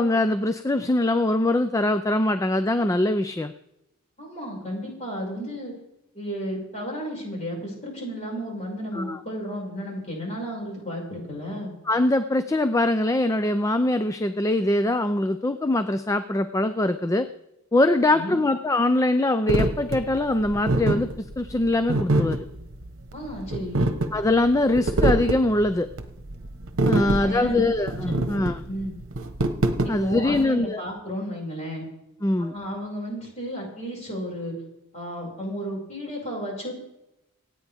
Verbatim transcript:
அவங்க அந்த பிரிஸ்கிரிப்ஷன் இல்லாம ஒரு மருந்து தர தரமாட்டாங்க. அதுதாங்க நல்ல விஷயம். ஆமா, கண்டிப்பா. அது வந்து எ தவறான விஷயம் இல்லையா? பிரிஸ்கிரிப்ஷன் இல்லாம ஒரு மருந்து நம்ம உட்கொள்றோம் அப்டின்னா, நமக்கு என்னனாலும் ஆகுறதுக்கு வாய்ப்பு இருக்குல்ல? அந்த பிரச்சனை பாருங்களேன், என்னுடைய மாமியார் விஷயத்துல இதே தான். அவங்களுக்கு தூக்க மாத்திரை சாப்பிடுற பழக்கம் இருக்குது. ஒரு சரி. டாக்டர் மாத்திரம் ஆன்லைன்ல அவங்க எப்ப கேட்டாலும் அந்த மாத்திரைய வந்து பிரிஸ்கிரிப்ஷன் இல்லாம குடுத்துருவாரு. ஆ, சரி. அதெல்லாம் தான் ரிஸ்க் அதிகம் உள்ளது. ஆ ஆனா அதாவது எனக்கு ஒரு பிரச்சனை. ஆ ம். அது இப்போ திடீர்னு ஆன்லைன்ல வந்து பார்க்குறோம்னு வைங்களேன். ம். ஆ அவங்க வந்துட்டு அட்லீஸ்ட் ஒரு ஆ அவங்க ஒரு பிடிஎஃபா வச்சு